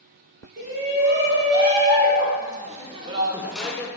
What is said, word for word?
(no speech)